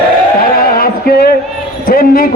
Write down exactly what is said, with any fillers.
তারা আজকে